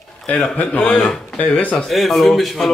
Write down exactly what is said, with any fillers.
Ey, da pennt noch hey. einer. Ey, wer ist das? Ey, hallo, mich, hallo.